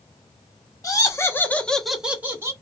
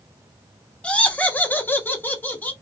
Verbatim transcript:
(no speech)